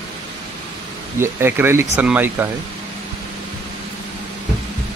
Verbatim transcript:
ये एक्रेलिक सनमाइका है।